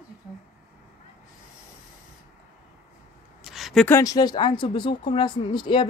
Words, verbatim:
Wir können schlecht einen zu Besuch kommen lassen, nicht eher